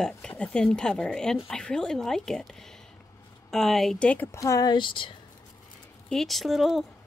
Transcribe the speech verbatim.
book, a thin cover, and I really like it. I decoupaged each little